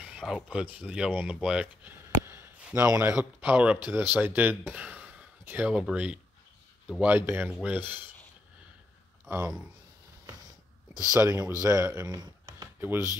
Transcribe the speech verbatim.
outputs, the yellow and the black. Now when I hooked the power up to this, I did calibrate the wideband with um, the setting it was at, and it was